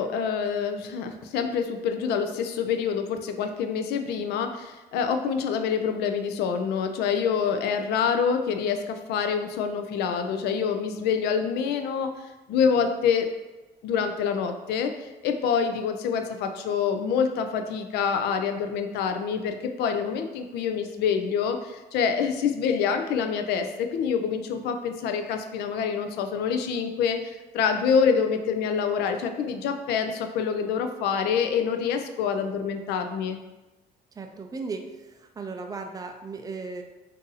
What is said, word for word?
Uhm, sempre su per giù dallo stesso periodo, forse qualche mese prima, ehm, ho cominciato ad avere problemi di sonno, cioè io è raro che riesca a fare un sonno filato, cioè io mi sveglio almeno due volte durante la notte e poi di conseguenza faccio molta fatica a riaddormentarmi, perché poi nel momento in cui io mi sveglio, cioè si sveglia anche la mia testa e quindi io comincio un po' a pensare: "Caspita, magari non so, sono le cinque, tra due ore devo mettermi a lavorare", cioè quindi già penso a quello che dovrò fare e non riesco ad addormentarmi. Certo, quindi allora guarda, mi ehm